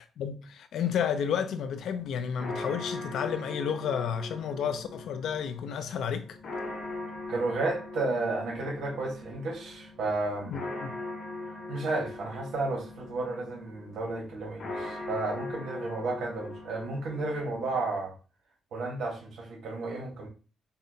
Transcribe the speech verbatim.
طب أنت دلوقتي ما بتحب يعني ما بتحاولش تتعلم أي لغة عشان موضوع السفر ده يكون أسهل عليك؟ كلغات آه، انا كده كده كويس في الانجليش، ف مش عارف، انا حاسس إن أنا لو سافرت بره لازم دولة يتكلموا انجليش، فممكن نلغي موضوع كندا ومش... آه، ممكن نلغي موضوع هولندا عشان مش عارف يتكلموا ايه. ممكن